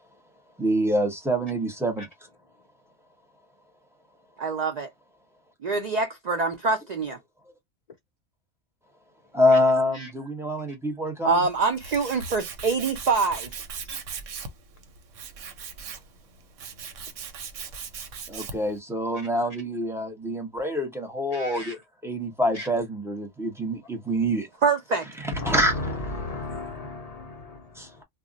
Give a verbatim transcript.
the uh, seven eighty-seven. I love it. You're the expert. I'm trusting you. Um, do we know how many people are coming? Um, I'm shooting for eighty-five. Okay, so now the uh, the Embraer can hold eighty-five passengers if if you if we need it. Perfect.